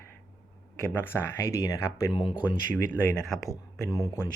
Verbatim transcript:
เก็บรักษาให้ดีนะครับเป็นมงคลชีวิตเลยนะครับผมเป็นมงคล